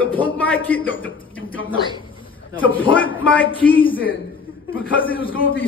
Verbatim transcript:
to put my key, no, no, no, no, to put my keys in because it was going to be